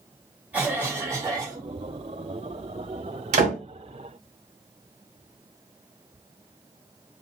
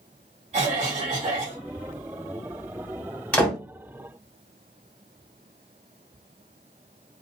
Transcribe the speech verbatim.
(no speech)